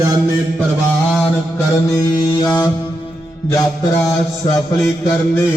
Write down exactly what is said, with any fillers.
ਜਾਣੇ ਪ੍ਰਵਾਨ ਕਰਨੀਆ ਯਾਤਰਾ ਸਫਲੀ ਕਰਨੀ